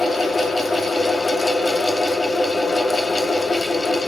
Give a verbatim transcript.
(no speech)